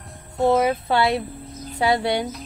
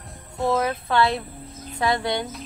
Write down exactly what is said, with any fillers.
four, five, seven,